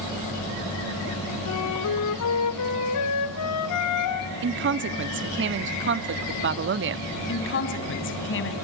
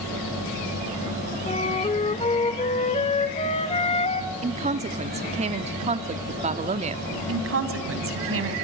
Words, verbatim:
In consequence, he came into conflict with Babylonia. In consequence, he came in